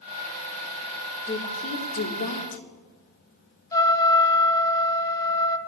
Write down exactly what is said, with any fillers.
Did Keith do that?